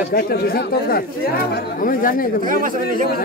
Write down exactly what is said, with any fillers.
গাছটা বিশাল দরকার আমি জানি